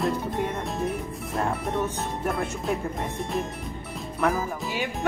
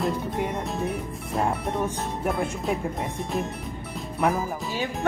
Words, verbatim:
bentuknya nanti. Nah terus garba supaya ke P S I K manual.